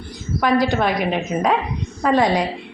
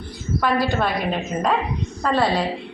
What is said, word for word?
പഞ്ചെട്ട് ബാക്കി ഉണ്ടായിട്ടുണ്ട്. നല്ലതല്ലേ?